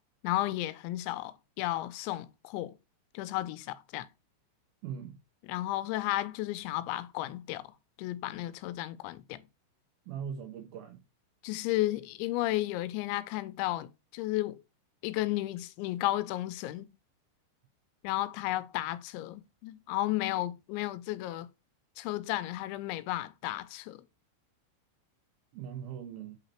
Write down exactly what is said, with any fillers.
然后也很少要送货，就超级少这样。嗯，然后所以他就是想要把它关掉，就是把那个车站关掉。那为什么不关？就是因为有一天他看到就是一个女女高中生，然后他要搭车，然后没有没有这个车站了，他就没办法搭车。然后呢？